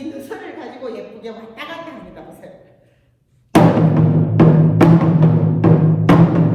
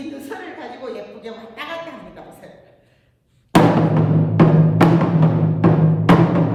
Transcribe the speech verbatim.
이 선을 가지고 예쁘게 왔다 갔다 합니다. 보세요.